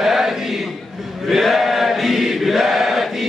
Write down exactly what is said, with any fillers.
بلادي بلادي بلادي